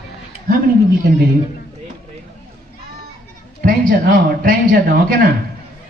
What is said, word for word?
How many people can believe? Try and oh, try and చేద్దాం, ఓకేనా?